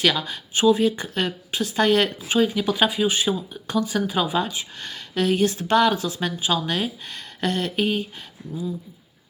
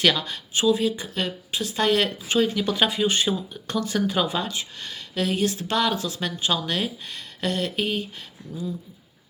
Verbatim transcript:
Człowiek przestaje, człowiek nie potrafi już się koncentrować, jest bardzo zmęczony i